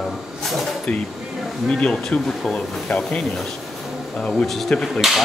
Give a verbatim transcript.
The medial tubercle of the calcaneus, uh, which is typically